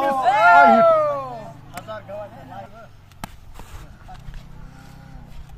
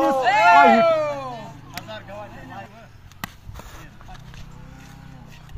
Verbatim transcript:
Oh.